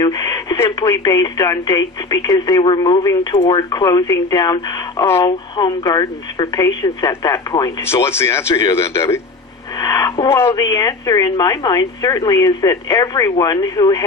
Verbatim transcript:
simply based on dates because they were moving toward closing down all home gardens for patients at that point. So what's the answer here then, Debbie? Well, the answer in my mind certainly is that everyone who has